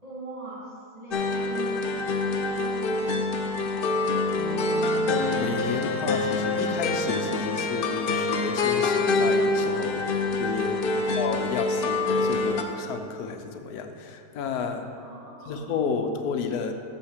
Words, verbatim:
哇塞！每年的话，其实一开始其实是学生时代的时候，就是也不知道要是这个上课还是怎么样。那之后脱离了